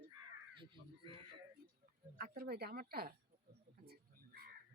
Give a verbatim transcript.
আক্তার ভাই, এটা আমারটা?